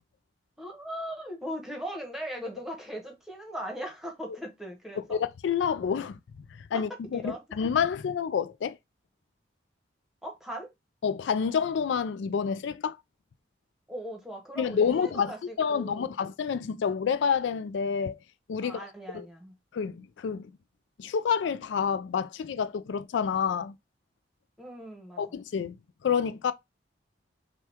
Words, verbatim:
와, 대박인데? 야, 이거 누가 개주 튀는 거 아니야? 어쨌든, 그래서. 내가 틸라고. 아니, 우리 이런? 반만 쓰는 거 어때? 어, 반? 어, 반 정도만 이번에 쓸까? 어, 어, 좋아. 그러면 왜냐면 너무 여행도 다 쓰면, 너무 가시고. 다 쓰면 진짜 오래 가야 되는데, 우리가 아, 아니야, 아니야. 그, 그, 휴가를 다 맞추기가 또 그렇잖아. 음, 어, 맞아. 그치? 그러니까